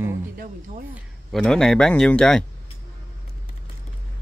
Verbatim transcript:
Ừ. Rồi nửa này bán nhiêu con trai?